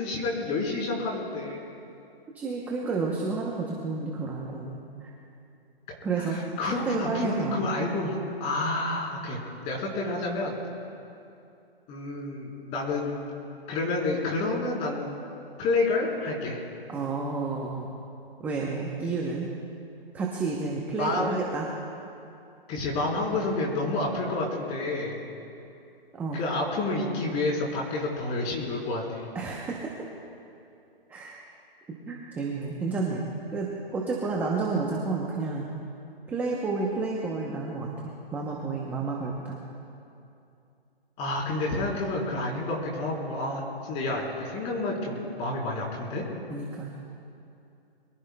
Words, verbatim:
시간이 열 시에 시작하는데 그치. 그러니까 열 시로 하는 거지, 그분들이 그걸 알고. 그래서 선택을 그렇구나. 빨리 해서 그분 그거 하는 거야. 알고, 아, 오케이. 내가 선택을 하자면, 음, 나는, 그러면은, 그러면 나는 플래걸 할게. 어, 왜? 이유는? 같이 이제 플레이를 마음, 하겠다. 그치, 마음 한 구석에 너무 아플 것 같은데, 그 어. 아픔을 잊기 위해서 밖에서 더 열심히 놀 것 같아. 재밌네. 괜찮네. 그, 어쨌거나 남자건 여자건 그냥 플레이보이, 플레이걸 나는 것 같아. 마마보이, 마마걸보다. 아, 근데 생각해보면 그 아닌 것 같기도 하고, 아, 진짜, 야, 이게 생각만 좀 마음이 많이 아픈데? 그니까.